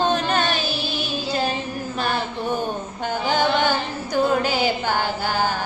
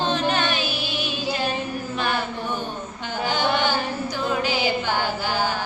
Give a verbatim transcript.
ఈ జన్మకు భగవంతుడే పగా